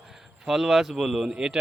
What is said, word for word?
followers বলুন, এটা